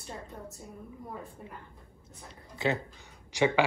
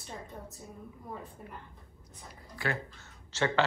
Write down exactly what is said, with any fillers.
start building more of the map. Okay, check back.